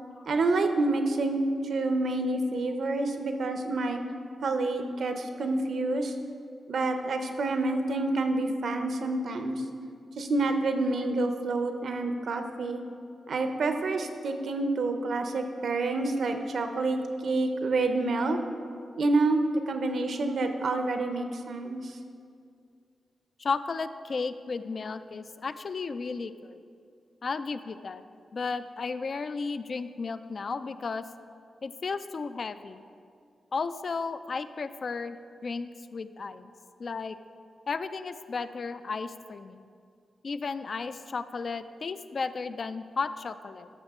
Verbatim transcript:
I don't like mixing too many flavors because my palate gets confused, but experimenting can be fun sometimes. Just not with mango float and coffee. I prefer sticking to classic pairings like chocolate cake with milk. You know, the combination that already makes sense. Chocolate cake with milk is actually really good. I'll give you that. But I rarely drink milk now because it feels too heavy. Also, I prefer drinks with ice. Like, everything is better iced for me. Even iced chocolate tastes better than hot chocolate.